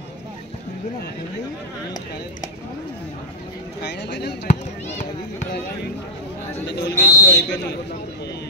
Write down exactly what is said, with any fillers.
final